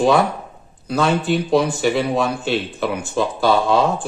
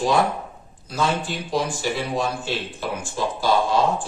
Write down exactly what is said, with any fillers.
swak nineteen point seven one eight karon swak ta a